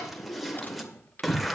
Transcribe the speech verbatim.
(no speech)